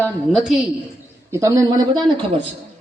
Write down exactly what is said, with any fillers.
નથી, એ તમને મને બધાને ખબર છે.